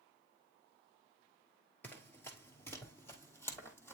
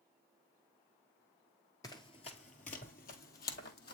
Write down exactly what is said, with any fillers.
(no speech)